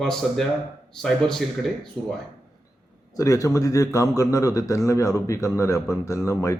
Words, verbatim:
तपास सध्या सायबर सेलकडे सुरू आहे. सर, याच्यामध्ये जे काम करणारे होते त्यांना मी आरोपी करणारे आपण त्यांना माहिती